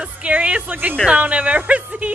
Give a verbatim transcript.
The scariest looking clown I've ever seen.